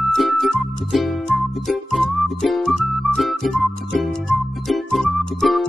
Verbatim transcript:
(no speech)